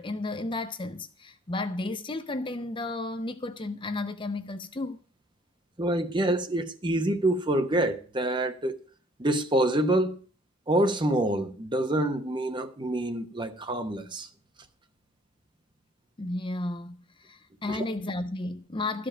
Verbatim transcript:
in the in that sense, but they still contain the nicotine and other chemicals too. So I guess it's easy to forget that disposable or small doesn't mean mean like harmless. Yeah, and exactly. Market